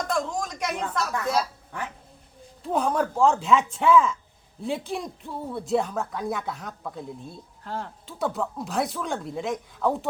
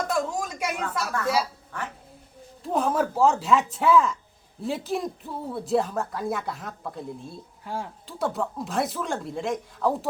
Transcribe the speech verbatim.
तो रूल के हिसाब से तू हमर बड़ भाई छे लेकिन तू जे हमरा कन्या के हाथ पकड़ लेली हां तू तो भैंसुर लगबी न रे आ तो